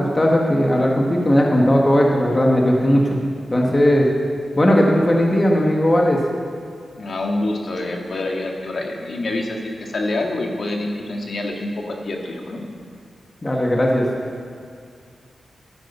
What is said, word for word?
gustado que hablar contigo, que me hayas contado todo esto, la verdad me ayudaste mucho. Entonces, bueno, que tengas un feliz día, mi amigo Alex. No, un gusto eh, poder ayudarte por ahí. Y me avisas si te sale algo y poder incluso enseñarles un poco a ti y a tu hijo, ¿no? Dale, gracias.